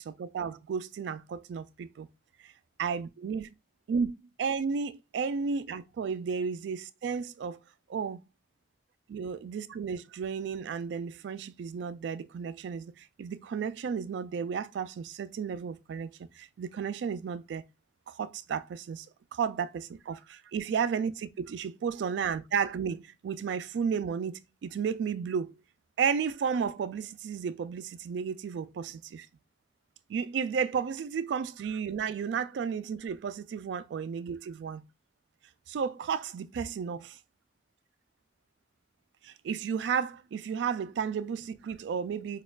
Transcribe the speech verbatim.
supporter of ghosting and cutting off people. I believe in any any at all. If there is a sense of, oh, you this thing is draining, and then the friendship is not there, the connection is, if the connection is not there, we have to have some certain level of connection. If the connection is not there, cut that person's cut that person off. If you have any secret, you should post online and tag me with my full name on it. It will make me blow. Any form of publicity is a publicity, negative or positive. You, if the publicity comes to you, you now you not turn it into a positive one or a negative one. So cut the person off. If you have if you have a tangible secret, or maybe